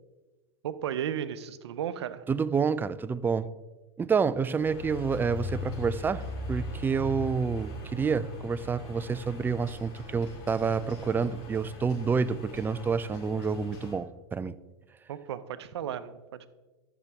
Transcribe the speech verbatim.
Opa, e aí, Vinícius, tudo bom, cara? Tudo bom, cara, tudo bom. Então, eu chamei aqui é, você para conversar porque eu queria conversar com você sobre um assunto que eu tava procurando e eu estou doido porque não estou achando um jogo muito bom para mim. Opa, pode falar, pode.